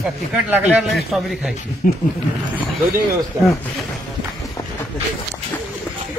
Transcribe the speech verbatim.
तिखट लागल्यावर स्ट्रॉबेरी खायची दोन्ही व्यवस्था